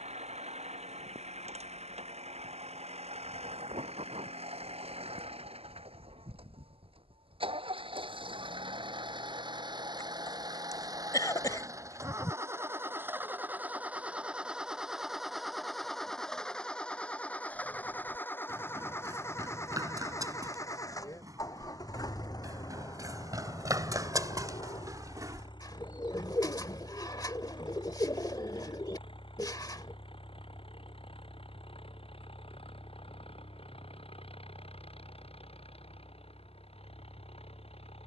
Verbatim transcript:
(no speech)